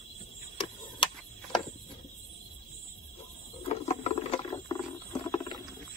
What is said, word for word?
(no speech)